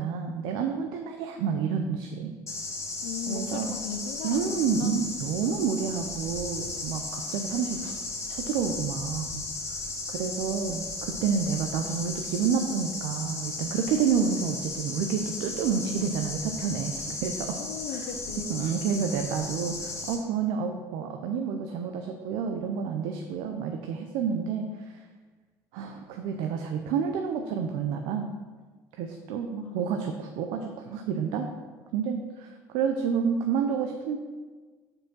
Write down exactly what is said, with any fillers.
내가 누군데 말이야 막 이러듯이. 음, 너무 무례하고 막 갑자기 사무실 쳐들어오고 막. 그래서 그때는 내가 나도 우리도 기분 나쁘니까 일단 그렇게 되면 우리가 어쨌든 우리끼리 또 좀 뭉치게 되잖아 그 사편에. 그래서 음, 그래서 내가 나도 어 그거는 어, 어 아버님 뭐 이거 잘못하셨고요 이런 건 안 되시고요 막 이렇게 했었는데 아 그게 내가 자기 편을 드는 것처럼 보였나 봐. 그래서 또 뭐가 좋고 뭐가 좋고 막 이런다. 근데 그래도 지금 그만두고 싶은